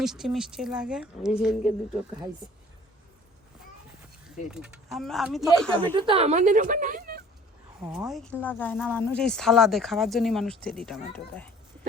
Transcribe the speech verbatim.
মিষ্টি মিষ্টি লাগে। আমি সেদিনকে দুটো খাইছি। আমি তো টমেটো তো আমাদের ওখানে হয়, লাগায় না মানুষ, এই সালাদে খাওয়ার জন্য মানুষ চেরি টমেটো দেয়।